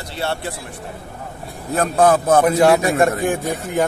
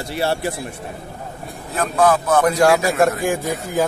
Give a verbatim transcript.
चाहिए, आप क्या समझते हैं? ये हम पंजाब में करके देख लिया।